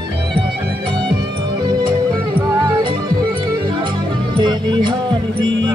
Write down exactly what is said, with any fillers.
Any holiday